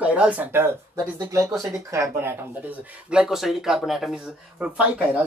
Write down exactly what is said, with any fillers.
chiral center, that is the glycosidic carbon atom, that is glycosidic carbon atom is five chiral